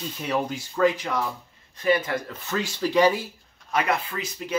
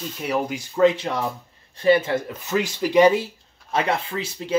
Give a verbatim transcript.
E K Oldies, great job. Fantastic. Free spaghetti. I got free spaghetti.